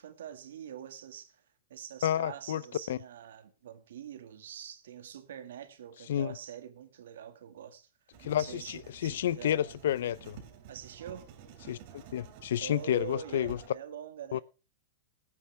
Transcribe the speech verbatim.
fantasia ou essas, essas Ah, caças, curto assim, também. a vampiros. Tem o Supernatural, que é aquela Sim. série muito legal que eu gosto. Que não Não sei assisti, se, se assisti inteira tiver. Supernatural. Assistiu? Assisti inteira. Assisti inteira, Oh, e gostei, é, gostava. é longa, né?